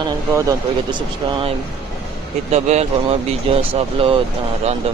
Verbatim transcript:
Channel ko, don't forget to subscribe, hit the bell for more videos upload, uh, random